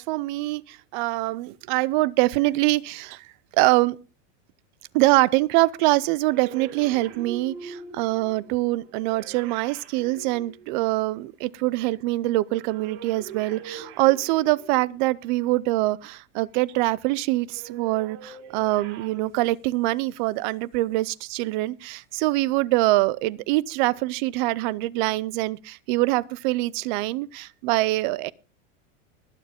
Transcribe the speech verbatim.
For me, um, I would definitely um, the art and craft classes would definitely help me uh, to nurture my skills, and uh, it would help me in the local community as well. Also the fact that we would uh, uh, get raffle sheets for um, you know collecting money for the underprivileged children. So we would uh, it, each raffle sheet had one hundred lines, and we would have to fill each line by uh,